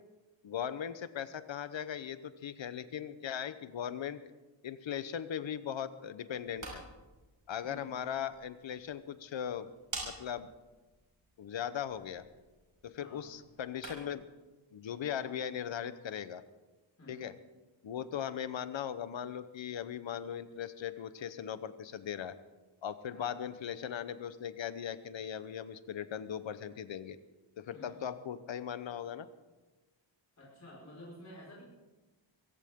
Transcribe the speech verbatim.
Government से पैसा कहाँ जाएगा ये तो ठीक है, लेकिन क्या है कि गवर्नमेंट इन्फ्लेशन पे भी बहुत डिपेंडेंट है। अगर हमारा इन्फ्लेशन कुछ अ, मतलब ज़्यादा हो गया तो फिर उस कंडीशन में जो भी आरबीआई निर्धारित करेगा, ठीक है, वो तो हमें मानना होगा। मान लो कि अभी मान लो इंटरेस्ट रेट वो छः से नौ प्रतिशत दे रहा है, और फिर बाद में इन्फ्लेशन आने पे उसने कह दिया कि नहीं अभी हम इस पे रिटर्न दो परसेंट ही देंगे, तो फिर तब तो आपको उतना ही मानना होगा ना। अच्छा, तो मतलब उसमें ऐसा भी